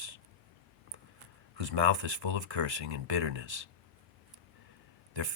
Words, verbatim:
whose mouth is full of cursing and bitterness. Their